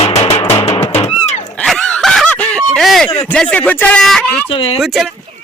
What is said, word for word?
Jessie కూర్చోవే కూర్చోవే